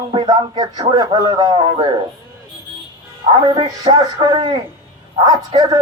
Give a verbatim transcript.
সংবিধানকে ছুঁড়ে ফেলে দেওয়া হবে। আমি বিশ্বাস করি আজকে যে